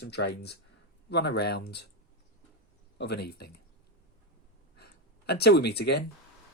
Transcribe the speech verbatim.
some trains, run around of an evening. Until we meet again,